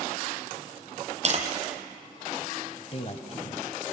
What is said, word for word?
Ingat,